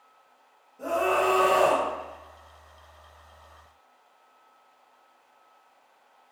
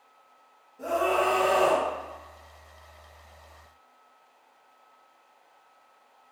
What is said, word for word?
(no speech)